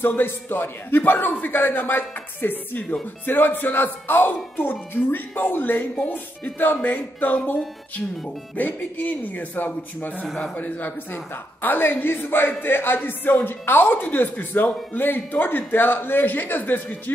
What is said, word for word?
da história. E para o jogo ficar ainda mais acessível, serão adicionados Auto Dribble Lambles e também Tumble Timble. Bem pequenininho essa última assim, ah, vai aparecer, vai acrescentar. Ah. Além disso, vai ter adição de audiodescrição, leitor de tela, legendas descritivas